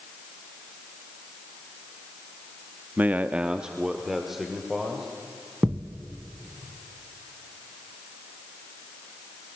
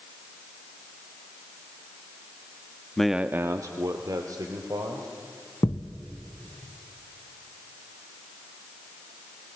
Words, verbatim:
May I ask what that signifies?